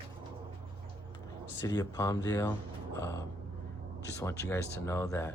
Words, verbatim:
City of Palmdale. Uh, just want you guys to know that